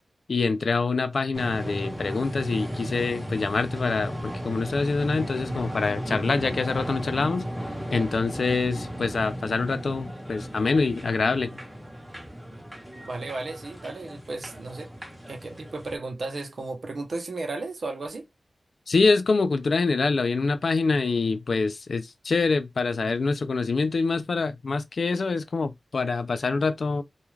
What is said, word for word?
y entré a una página de preguntas y quise pues llamarte para, porque como no estoy haciendo nada, entonces como para charlar, ya que hace rato no charlábamos, entonces pues a pasar un rato pues ameno y agradable. Vale, vale, sí, vale. Pues no sé, ¿qué, qué tipo de preguntas es? ¿Como preguntas generales o algo así? Sí, es como cultura general, la vi en una página y pues es chévere para saber nuestro conocimiento y más para, más que eso, es como para pasar un rato